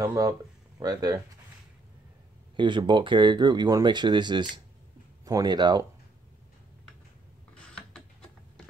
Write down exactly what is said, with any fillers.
Come up right there. Here's your bolt carrier group. You want to make sure this is pointed out.